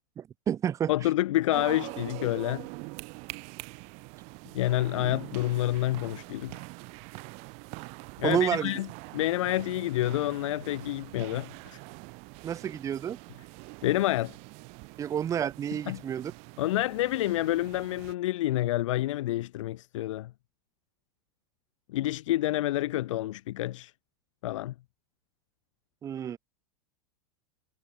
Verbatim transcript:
Oturduk bir kahve içtiydik öyle. Genel hayat durumlarından konuştuyduk. Yani Onun benim, var. hayat, benim hayat iyi gidiyordu. Onun hayat pek iyi gitmiyordu. Nasıl gidiyordu? Benim hayat. Yok, onun hayat niye iyi gitmiyordu? Onun hayat ne bileyim ya, bölümden memnun değildi yine galiba. Yine mi değiştirmek istiyordu? İlişki denemeleri kötü olmuş birkaç falan. Hmm.